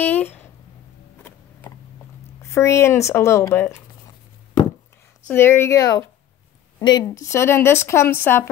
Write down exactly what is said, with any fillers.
Free and a little bit. So there you go. They so then this comes separate.